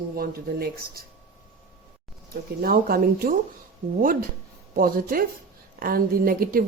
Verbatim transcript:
Move on to the next. Okay, now coming to wood, positive, and the negative